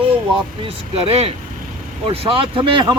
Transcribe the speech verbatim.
वापिस करें और साथ में हम